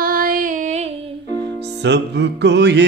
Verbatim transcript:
सबको ये